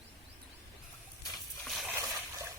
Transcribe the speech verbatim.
(no speech)